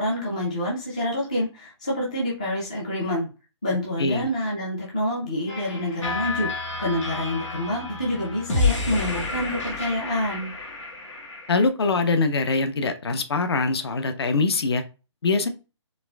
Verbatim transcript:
laporan kemajuan secara rutin, seperti di Paris Agreement. Bantuan Iya. dana dan teknologi dari negara maju ke negara yang berkembang itu juga bisa ya menumbuhkan kepercayaan. Lalu kalau ada negara yang tidak transparan soal data emisi ya, biasanya